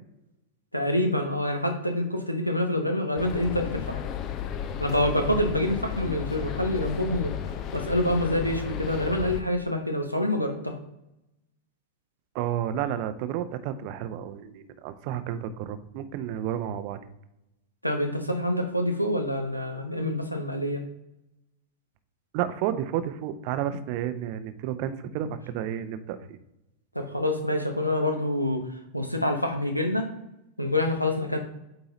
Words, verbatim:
تقريبا اه يعني حتى الكفته دي بيعملوها في البرامج غالبا تقريبا كده. انا بحط بجيب فحم من المحل وافرمه بساله بقى ازاي بيشوي كده، غالبا قال لي حاجه شبه كده بس عمري ما جربتها. اه لا لا لا، التجربة بتاعتها بتبقى حلوة أوي يعني، أنصحك إن أنت تجربها، ممكن نجربها مع بعض. طب انت السطح عندك فاضي فوق ولا ن- نعمل مثلا مقليه؟ لا فاضي فاضي فوق، تعالى بس ايه ن- نديله كنسل كده، بعد كده ايه نبدأ فيه. طب خلاص ماشي، اكون انا برضو بصيت على الفحم يجي لنا ونكون احنا خلاص مكان